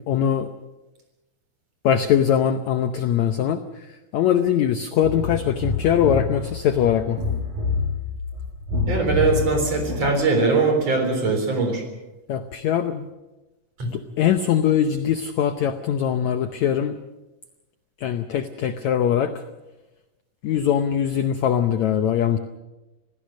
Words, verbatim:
Onu başka bir zaman anlatırım ben sana. Ama dediğim gibi squad'ım kaç bakayım? P R olarak mı yoksa set olarak mı? Yani ben en azından set tercih ederim ama P R'da söylesen olur. Ya P R en son böyle ciddi squad yaptığım zamanlarda P R'ım yani tek tekrar olarak yüz on yüz yirmi falandı galiba. Yani